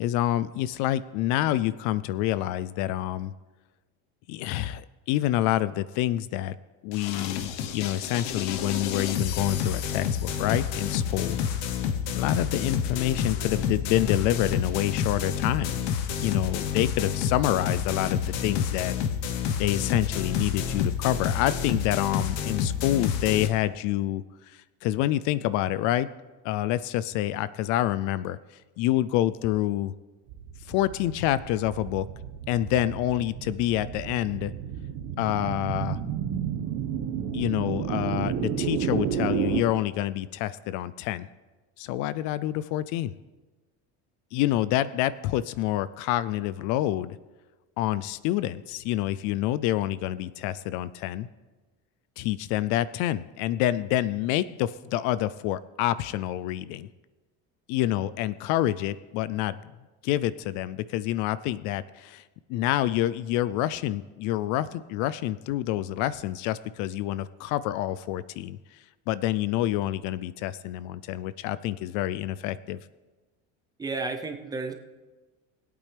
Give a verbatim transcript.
is um it's like now you come to realize that um even a lot of the things that we, you know, essentially when we were even going through a textbook, right, in school, a lot of the information could have been delivered in a way shorter time. You know, they could have summarized a lot of the things that they essentially needed you to cover. I think that um in school they had you, because when you think about it, right, uh, let's just say, because I remember you would go through fourteen chapters of a book and then only to be at the end, uh, you know, uh, the teacher would tell you you're only going to be tested on ten. So why did I do the fourteen? You know, that that puts more cognitive load on students. You know, if you know they're only going to be tested on ten, teach them that ten, and then then make the the other four optional reading. You know, encourage it, but not give it to them, because you know I think that now you're you're rushing you're rough, rushing through those lessons just because you want to cover all fourteen, but then you know you're only going to be testing them on ten, which I think is very ineffective. Yeah, I think there's